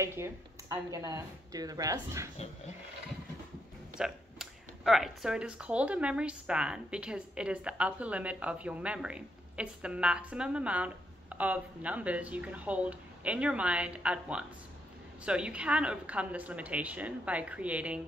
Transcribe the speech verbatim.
Thank you. I'm gonna do the rest. Okay. So, all right, so it is called a memory span because it is the upper limit of your memory. It's the maximum amount of numbers you can hold in your mind at once. So you can overcome this limitation by creating